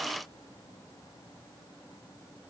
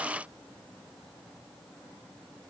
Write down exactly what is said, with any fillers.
(no speech)